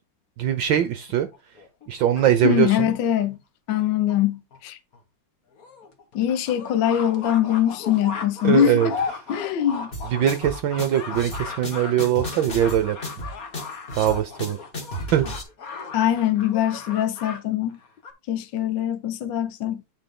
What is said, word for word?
gibi bir şey üstü. İşte onunla Hmm, ezebiliyorsun. evet evet anladım. İyi şey kolay yoldan bulmuşsun Ee, yapmasını. Evet. Biberi kesmenin yolu yok. Biberi kesmenin öyle yolu olsa biberi de öyle yap. Daha basit olur. Aynen biber işte biraz sert ama keşke öyle yapılsa daha güzel.